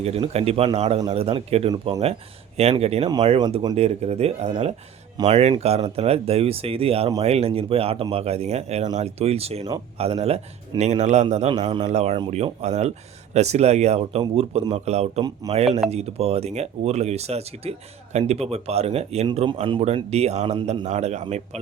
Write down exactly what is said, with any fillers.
கேட்டிங்கன்னா கண்டிப்பாக நாடகம் நடக்குதான்னு கேட்டுன்னு போங்க. ஏன்னு கேட்டிங்கன்னா மழை வந்து கொண்டே இருக்கிறது. அதனால் மழையின் காரணத்தினால தயவு செய்து யாரும் மழையில் நெஞ்சுன்னு போய் ஆட்டம் பார்க்காதீங்க. ஏன்னா நாளைக்கு தொழில் செய்யணும். அதனால் நீங்கள் நல்லா இருந்தால் தான் நாங்கள் நல்லா வாழ முடியும். அதனால் ரசிகலாகி ஆகட்டும், ஊர் பொதுமக்கள் ஆகட்டும், மழையில் நெஞ்சிக்கிட்டு போகாதீங்க. ஊரில் விசாரிச்சுக்கிட்டு கண்டிப்பாக போய் பாருங்கள். என்றும் அன்புடன் டி ஆனந்தன் நாடக அமைப்பால்.